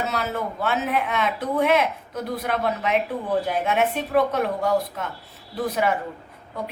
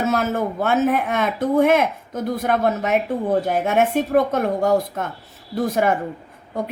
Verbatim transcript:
मान लो वन है टू है तो दूसरा वन बाय टू हो जाएगा, रेसिप्रोकल होगा उसका दूसरा रूट।